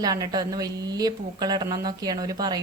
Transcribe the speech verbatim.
ാണ് കേട്ടോ. അന്ന് വലിയ പൂക്കൾ ഇടണം എന്നൊക്കെയാണ് ഒരു പറയുന്നത്.